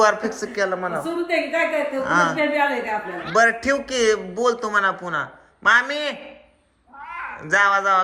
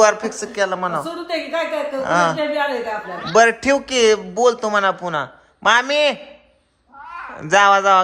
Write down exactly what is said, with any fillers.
वार फिक्स केलं म्हणा सोडू दे काय काय कुठे आलंय का आपल्याला बरं ठेव की बोलतो म्हणा पुन्हा मामी जावा जावा